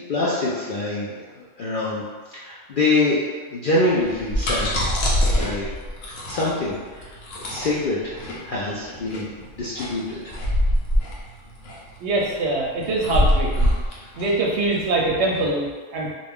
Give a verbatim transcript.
Plastics lying around, they genuinely feel sad, like something sacred has been distributed. Yes, uh, it is heartbreaking. Nature feels like a temple, and